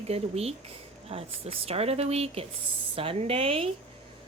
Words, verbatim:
Good week. Uh, it's the start of the week. It's Sunday.